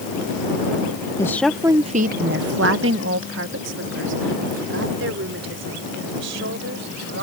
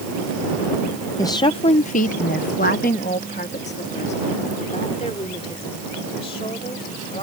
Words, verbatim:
The shuffling feet in their flapping old carpet slippers left their rheumatism in his shoulders.